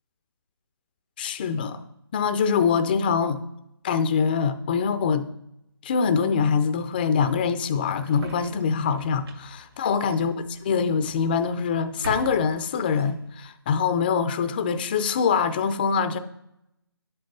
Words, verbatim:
是的。那么就是我经常感觉我因为我就有很多女孩子都会两个人一起玩儿，可能会关系特别好这样。但我感觉我经历的友情一般都是三个人、四个人，然后没有说特别吃醋啊、争锋啊这